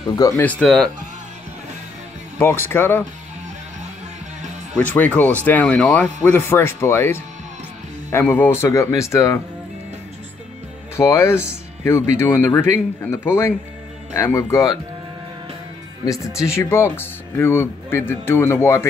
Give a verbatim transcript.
We've got Mister Box Cutter, which we call a Stanley knife, with a fresh blade. And we've also got Mister Pliers, he'll be doing the ripping and the pulling. And we've got Mister Tissue Box, who will be doing the wiping